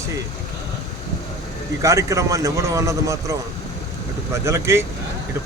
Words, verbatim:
ఈ కార్యక్రమాన్ని ఇవ్వడం అన్నది మాత్రం ఇటు ప్రజలకి ఇటు